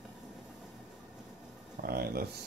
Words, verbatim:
All right, let's